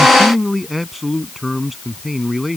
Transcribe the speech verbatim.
seemingly absolute terms contain relations.